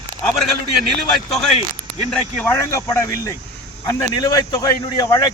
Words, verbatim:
அவர்களுடைய நிலுவைத் தொகை இன்றைக்கு வழங்கப்படவில்லை. அந்த நிலுவைத் தொகையினுடைய வழக்கு